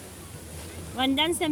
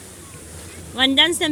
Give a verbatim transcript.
One dance.